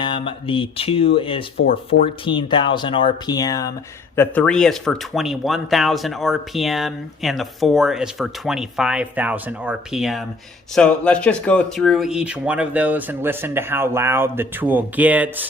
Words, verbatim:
The two is for fourteen thousand R P M. The three is for twenty-one thousand R P M, and the four is for twenty-five thousand R P M. So let's just go through each one of those and listen to how loud the tool gets.